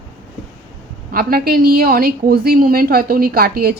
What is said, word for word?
আপনাকে নিয়ে অনেক কোজি মুমেন্ট হয়তো উনি কাটিয়েছেন।